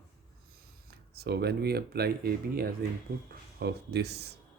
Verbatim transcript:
So when we apply A B as input of this